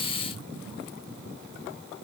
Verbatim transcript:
(no speech)